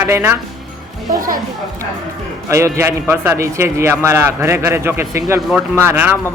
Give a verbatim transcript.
અયોધ્યાની પ્રસાદી છે જે અમારા ઘરે ઘરે જો કે સિંગલ પ્લોટમાં રાણામાં